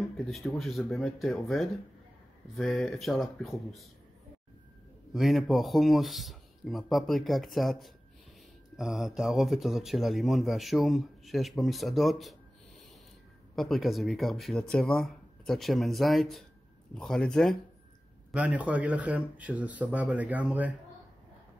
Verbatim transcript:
כדי שתראו שזה באמת עובד ואפשר להקפיא חומוס. והנה פה החומוס עם הפפריקה קצת, התערובת הזאת של הלימון והשום שיש במסעדות. פפריקה זה בעיקר בשביל הצבע, קצת שמן זית, נאכל את זה. ואני יכול להגיד לכם שזה סבבה לגמרי,